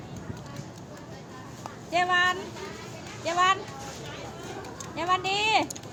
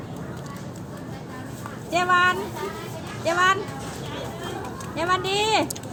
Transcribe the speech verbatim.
เจวันเจวันเจวันดี